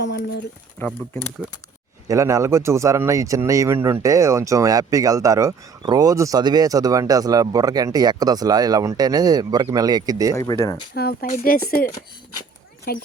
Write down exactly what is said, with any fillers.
రబ్బుకి ఎందుకు ఇలా నెలకొచ్చి ఒకసారన్నా ఈ చిన్న ఈవెంట్ ఉంటే కొంచెం హ్యాపీగా వెళ్తారు. రోజు చదివే చదువు అంటే అసలు బుర్రకి అంటే ఎక్కదు. అసలు ఇలా ఉంటేనే బుర్రకి మెల్లగా ఎక్కిద్ది. పెట్టాను